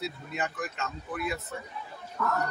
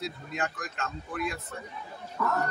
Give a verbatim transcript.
ধুনীয়াকৈ কাম কৰি আছে।